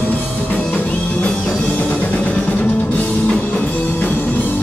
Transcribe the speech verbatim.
(no speech)